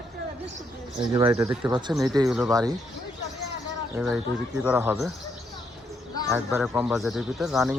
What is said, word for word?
এই যে বাড়িটা দেখতে পাচ্ছেন, এইটাই হলো বাড়ি। এই বাড়িটি বিক্রি করা হবে একবারে কম বাজেটের ভিতরে। রানিং